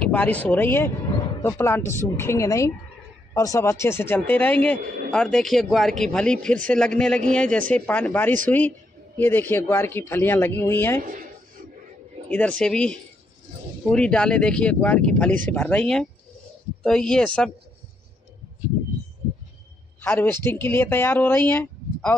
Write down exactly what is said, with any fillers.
बारिश हो रही है तो प्लांट सूखेंगे नहीं और सब अच्छे से चलते रहेंगे। और देखिए ग्वार की फली फिर से लगने लगी है, जैसे पानी बारिश हुई ये देखिए ग्वार की फलियां लगी हुई हैं। इधर से भी पूरी डालें देखिए ग्वार की फली से भर रही हैं। तो ये सब हार्वेस्टिंग के लिए तैयार हो रही हैं। और